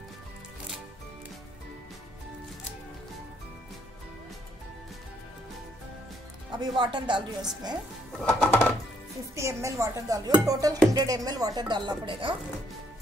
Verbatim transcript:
अभी वाटर डाल रही हूँ इसमें, फिफ्टी एम एल वाटर डाल रही हूँ। Total hundred M L water डालना पड़ेगा।